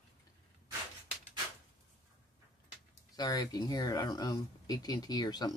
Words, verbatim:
Sorry if you can hear it. I don't know, A T and T or something.